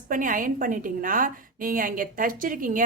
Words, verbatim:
பண்ணி அயன் பண்ணிட்டீங்கன்னா நீங்கள் அங்கே தச்சிருக்கீங்க